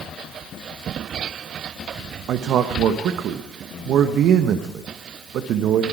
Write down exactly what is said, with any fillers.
I talked more quickly, more vehemently, but the noise